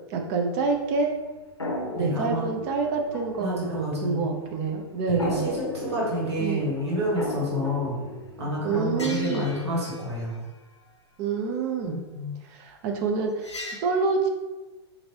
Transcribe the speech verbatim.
약간 짧게 네 아마 짧은 짤 같은 맞아요, 거 본 것 맞아요. 같긴 해요. 이게 네. 시즌이가 되게 음. 유명했어서 아마 그런 분들이 많이 음. 보았을 거예요. 음. 아 저는 솔로